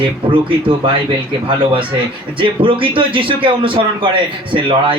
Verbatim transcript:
যে প্রকৃত বাইবেলকে ভালোবাসে, যে প্রকৃত যিশুকে অনুসরণ করে, সে লড়াই